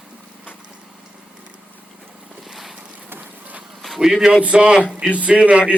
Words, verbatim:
У ім'я Отця і Сина, і